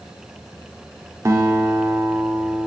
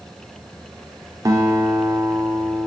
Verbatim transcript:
(no speech)